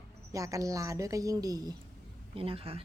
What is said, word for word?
ยากันราด้วยก็ยิ่งดีเนี่ยนะคะ